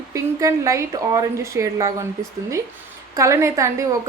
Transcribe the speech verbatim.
Pink and light orange shade లాగా అనిపిస్తుంది. కలనేత అండి ఒక